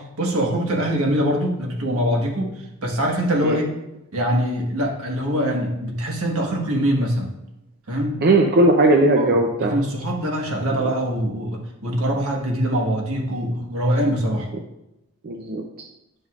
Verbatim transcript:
بص، هو خروجه الاهل جميله برضو ان انتوا تبقوا مع بعضيكوا، بس عارف انت اللي هو ايه، يعني لا اللي هو يعني بتحس ان انت اخركوا يومين مثلا، فاهم؟ امم كل حاجه ليها اه، الجو لكن بتاعها. الصحاب ده بقى شقلبه بقى و... و- وتجربوا حاجات جديده مع بعضيكوا، وروقان بصراحه. بالظبط.